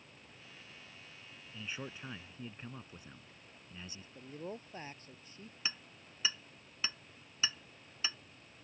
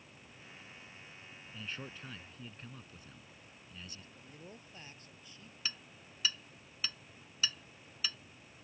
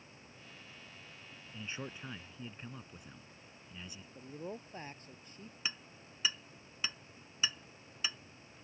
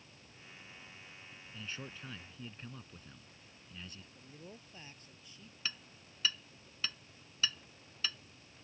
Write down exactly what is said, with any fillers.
In a short time, he had come up with them, and as he... The little facts are cheap.